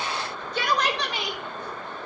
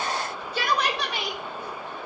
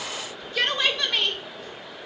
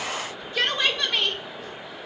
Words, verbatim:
Get away from me!